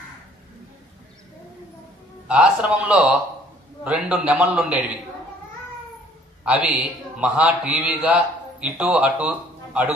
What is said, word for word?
ఆశ్రమంలో రెండు నెమళ్ళు ఉండేవి. అవి మహా టీవీగా ఇటు అటు